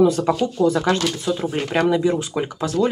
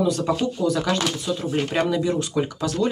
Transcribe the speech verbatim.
за покупку за каждые пятьсот рублей. Прям наберу, сколько позволит.